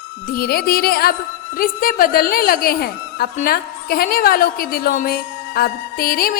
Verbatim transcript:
धीरे धीरे अब रिश्ते बदलने लगे हैं। अपना कहने वालों के दिलों में अब तेरे